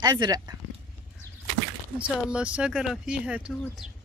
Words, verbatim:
أزرق ما شاء الله. الشجرة فيها توت.